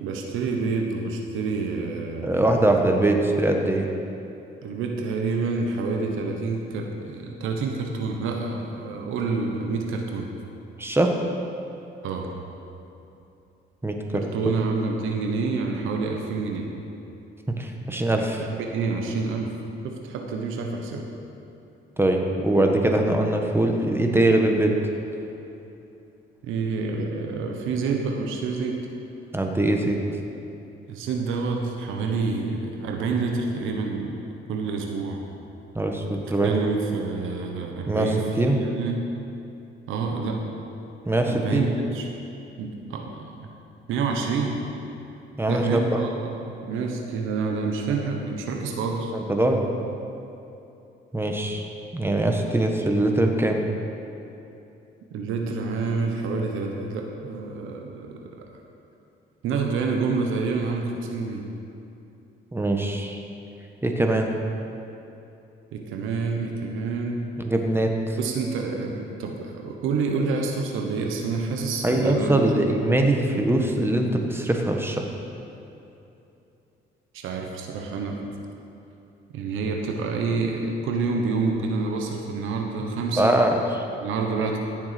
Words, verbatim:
بشتري بيت وبشتري آه، واحدة واحدة، البيت تشتري قد ايه؟ البيت تقريبا حوالي تلاتين كر... تلاتين كرتون، لا قول مية كرتون. في الشهر؟ اه مية كرتونة كرتون. عاملة ميتين جنيه، يعني حوالي ألفين جنيه. عشرين ألف. ألفين ايه، عشرين ألف. شفت حتى دي مش عارف أحسبها. طيب وبعد كده احنا قلنا الفول، ايه تاني غير البيت؟ في في زيت بقى، بشتري زيت. قد ايه زيت؟ الزيت دوت حوالي أربعين لتر تقريبا كل أسبوع. نهار اسود، أربعين؟ بتتكلم في مية أربعين وستين؟ لتر. اه لا، مية وستين؟ أربعين لتر. اه مية وعشرين. يا عم لا مش مية هينفع. اه مية وستين. أنا أنا مش فاكر، أنا مش مركز خالص. انت ضال. ماشي، يعني مية وستين في اللتر بكام؟ اللتر عامل حوالي تلاتين، لا آه، ناخده يعني جملة تقريبا عامل خمسين جنيه. ماشي. ايه كمان؟ ايه كمان، ايه كمان. جبنات. بص انت، طب قول لي قول لي عايز توصل لايه، اصل انا حاسس عايز ان اوصل انا لإجمالي الفلوس اللي انت بتصرفها في الشهر. مش عارف بصراحة. انا يعني هي بتبقى ايه، كل يوم بيوم كده. انا بصرف النهارده خمسة، مينفعش. النهارده بعت